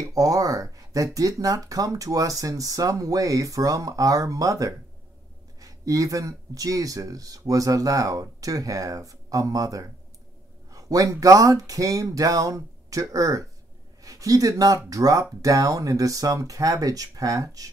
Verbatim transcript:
are that did not come to us in some way from our mother. Even Jesus was allowed to have a mother. When God came down to earth, he did not drop down into some cabbage patch